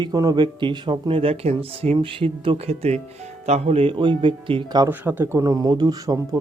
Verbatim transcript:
যদি কোনো ব্যক্তি স্বপ্নে দেখেন সিম সিদ্ধ খেতে, তাহলে ওই ব্যক্তির কারো সাথে কোনো মধুর সম্পর্ক